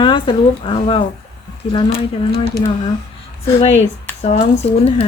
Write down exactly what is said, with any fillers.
สรุปเอาเว้าทีละน้อยทีละน้อยพี่น้องเอาซื้อไว้สองศูนย์ห้า